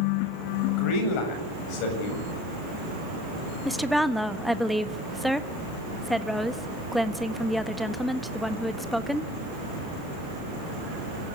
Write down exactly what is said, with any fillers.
Greenland, said you? Mister Brownlow, I believe, sir, said Rose, glancing from the other gentleman to the one who had spoken.